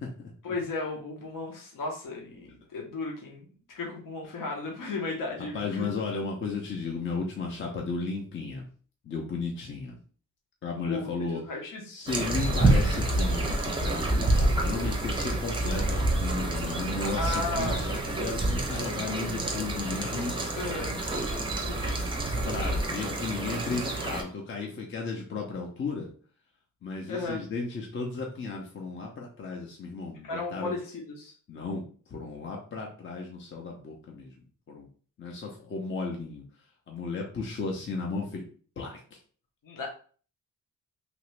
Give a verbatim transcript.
Pois é, o, o pulmão, nossa, e é duro quem fica com o pulmão ferrado depois de uma idade. Rapaz, mas olha, uma coisa eu te digo, minha última chapa deu limpinha, deu bonitinha. A mulher O vídeo do falou, raio-x? você nem parece com uma infecção completa. Um negócio Ah, que eu assim, cara, vai me depois aham. pra ver que inacreditável. Eu caí, foi queda de própria altura, mas esses Aham. dentes todos apinhados foram lá pra trás, assim, meu irmão, Ficaram botaram. amolecidos. Não, foram lá pra trás no céu da boca mesmo. Foram, não é só ficou molinho. A mulher puxou assim na mão e fez plaque. Na-